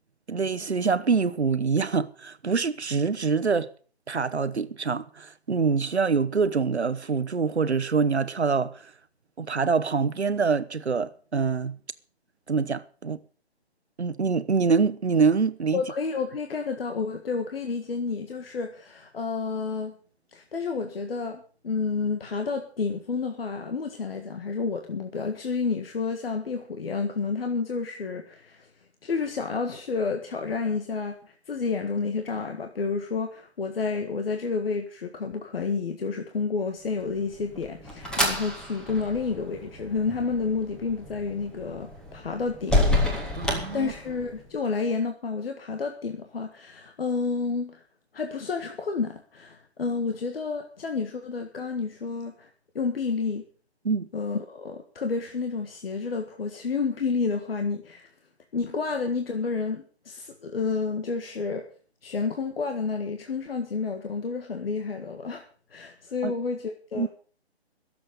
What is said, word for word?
类似于像壁虎一样，不是直直的爬到顶上，你需要有各种的辅助，或者说你要跳到爬到旁边的这个，嗯，怎么讲？不，嗯，你你能你能理解？我可以，我可以 get 到，我对我可以理解你，就是，呃，但是我觉得，嗯，爬到顶峰的话，目前来讲还是我的目标。至于你说像壁虎一样，可能他们就是就是想要去挑战一下自己眼中的一些障碍吧。比如说，我在我在这个位置可不可以就是通过现有的一些点，然后去移动到另一个位置？可能他们的目的并不在于那个爬到顶。但是就我来言的话，我觉得爬到顶的话，嗯，还不算是困难。嗯，我觉得像你说的，刚刚你说用臂力，嗯呃，特别是那种斜着的坡，其实用臂力的话，你你挂的你整个人四呃就是悬空挂在那里撑上几秒钟都是很厉害的了，所以我会觉得。